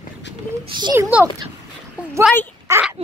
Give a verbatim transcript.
She looked right at me.